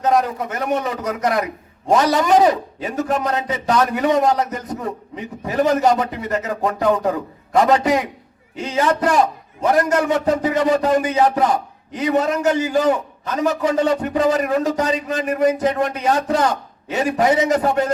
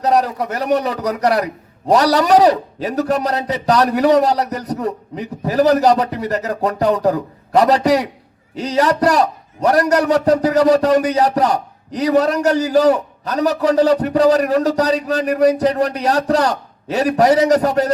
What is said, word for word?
కొనుక్కరారు, ఒక వెలమూల నోటు కొనుక్కరారి. వాళ్ళు అమ్మరు. ఎందుకు అమ్మరంటే దాని విలువ వాళ్ళకి తెలుసు, మీకు తెలియదు కాబట్టి మీ దగ్గర కొంటా ఉంటారు. కాబట్టి ఈ యాత్ర వరంగల్ మొత్తం తిరగబోతా ఉంది. యాత్ర ఈ వరంగల్లో హనుమకొండలో ఫిబ్రవరి రెండు తారీఖున నిర్వహించేటువంటి యాత్ర ఏది బహిరంగ సభ